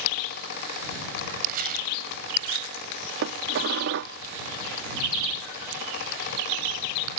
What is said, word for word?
(no speech)